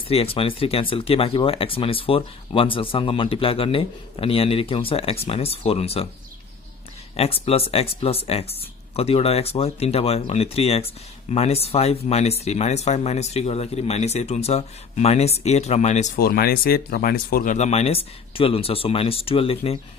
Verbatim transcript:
three x minus three cancel के बाँकी भयो एक्स माइनस फोर वन सँग मल्टिप्लाई गर्ने अनि यहाँनिर के हुन्छ एक्स माइनस फोर हुन्छ x plus x plus x कतिवटा एक्स भयो तीनटा भयो भने three x minus five minus three minus five minus three गर्दाखेरि माइनस एट हुन्छ माइनस एट र माइनस फोर माइनस एट र माइनस फोर गर्दा माइनस ट्वेल्भ हुन्छ सो माइनस ट्वेल्भ लेख्ने